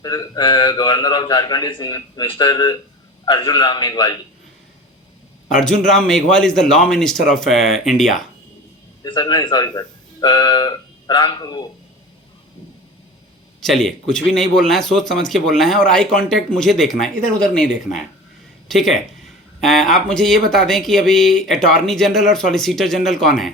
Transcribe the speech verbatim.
uh, Governor of Jharkhand is Mister Arjun Ram Meghwal. Arjun Ram Meghwal is the Law Minister of uh, India. Yes, sir. No, sorry, sir. Uh, Ram वो चलिए, कुछ भी नहीं बोलना है, सोच समझ के बोलना है और आई कांटेक्ट मुझे देखना है, इधर उधर नहीं देखना है, ठीक है। आप मुझे ये बता दें कि अभी अटॉर्नी जनरल और सॉलिसिटर जनरल कौन है?